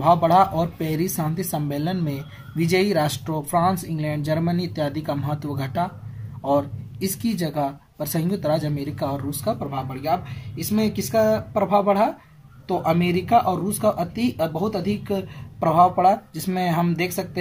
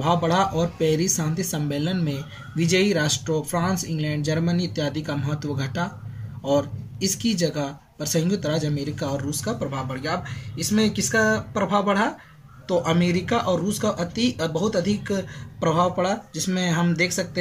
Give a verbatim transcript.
प्रभाव बढ़ा और पेरिस शांति सम्मेलन में विजयी राष्ट्रों फ्रांस, इंग्लैंड, जर्मनी इत्यादि का महत्व घटा और इसकी जगह पर संयुक्त राज्य अमेरिका और रूस का प्रभाव बढ़ गया। अब इसमें किसका प्रभाव बढ़ा? तो अमेरिका और रूस का अति बहुत अधिक प्रभाव पड़ा, जिसमें हम देख सकते हैं